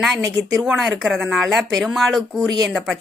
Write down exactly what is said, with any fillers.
இன்னைக்கு திருவோணம் இருக்கிறதுனால பெருமாளுக்குரிய இந்த